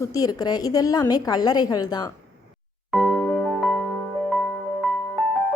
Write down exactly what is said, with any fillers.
சுற்றி இருக்கிற இதெல்லாமே கல்லறைகள் தான்.